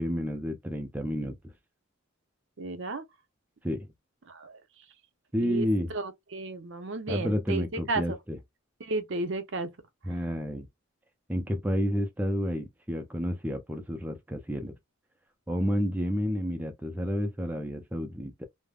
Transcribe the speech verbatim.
Sí, menos de treinta minutos. ¿Será? Sí. A ver. Sí. Listo, que vamos Ah, bien. pero te Te me hice caso. copiaste. Sí, te hice caso. Ay. ¿En qué país está Dubái, ciudad conocida por sus rascacielos? Oman, Yemen, Emiratos Árabes o Arabia Saudita.